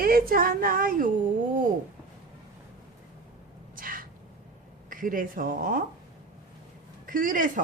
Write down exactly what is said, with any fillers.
잖아요. 자, 그래서 그래서